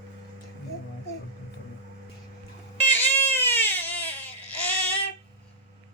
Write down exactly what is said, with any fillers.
धन्यवाद.